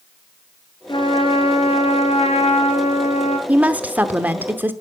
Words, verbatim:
He must supplement its